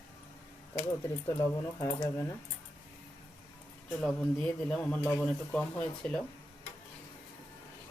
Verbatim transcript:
তবে অতিরিক্ত লবণও খাওয়া যাবে না। একটু লবণ দিয়ে দিলাম, আমার লবণ একটু কম হয়েছিল।